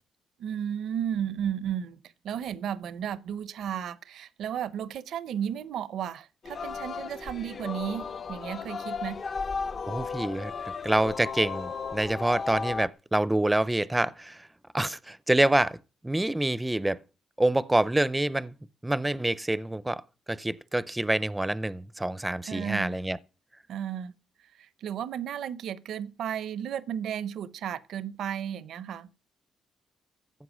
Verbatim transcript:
อืม อืม ๆ แล้วเห็นแบบเหมือนแบบดูฉาก แล้วแบบโลเคชันอย่างงี้ไม่เหมาะว่ะ ถ้าเป็นฉัน ฉันจะทำดีกว่านี้ อย่างเงี้ย เคยคิดไหม? โอ้ พี่ เออ เราจะเก่งในเฉพาะตอนที่แบบเราดูแล้วพี่ ถ้า จะเรียกว่า มี มีพี่แบบองค์ประกอบเรื่องนี้มัน มันไม่เมกเซนส์ ผมก็ ก็คิด ก็คิดไว้ในหัวแล้ว หนึ่งสองสามเออ สี่ห้า อะไรเงี้ย เออ หรือว่ามันน่ารังเกียจเกินไป เลือดมันแดงฉูดฉาดเกินไป อย่างเงี้ยค่ะ